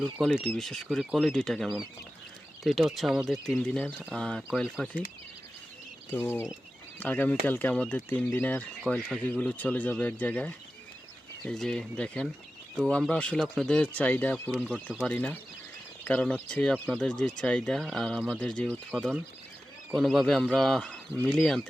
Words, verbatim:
Quality, বিশেষ করে কোয়ালিটিটা কেমন। তো এটা হচ্ছে আমাদের তিন দিনের কয়েল পাখি। তো আগামীকালকে আমাদের তিন দিনের কয়েল পাখিগুলো চলে যাবে এক জায়গায়, এই যে দেখেন। তো আমরা আসলে আপনাদের চাহিদা পূরণ করতে পারি না, কারণ হচ্ছে আপনাদের যে চাহিদা আর আমাদের যে উৎপাদন কোনোভাবে আমরা মিলিয়ে আনতে